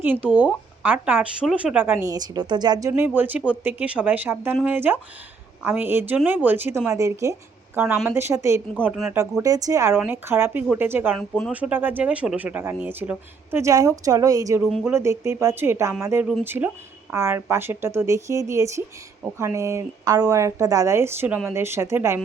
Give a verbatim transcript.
কিন্তু ও আট আট ষোলোশো টাকা নিয়েছিল। তো যার জন্যই বলছি প্রত্যেককে সবাই সাবধান হয়ে যাও। আমি এর জন্যই বলছি তোমাদেরকে, কারণ আমাদের সাথে এই ঘটনাটা ঘটেছে আর অনেক খারাপই ঘটেছে, কারণ পনেরোশো টাকার জায়গায় ষোলোশো টাকা নিয়েছিল। তো যাই হোক চলো, এই যে রুমগুলো দেখতেই পাচ্ছ, এটা আমাদের রুম ছিল। আর পাশেরটা তো দেখিয়ে দিয়েছি, ওখানে আরও একটা দাদা এসেছিলো আমাদের সাথে, ডায়মন্ড